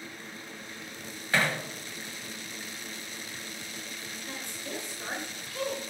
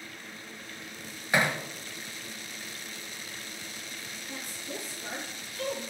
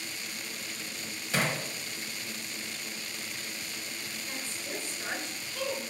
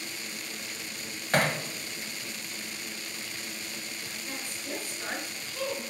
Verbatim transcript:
Let's just start again.